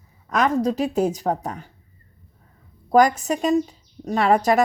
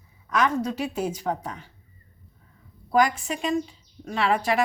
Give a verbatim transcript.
আর দুটি তেজপাতা। কয়েক সেকেন্ড নাড়াচাড়া